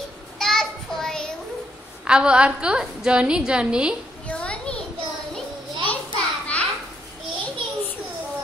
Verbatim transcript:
अब अर्को जनी जनी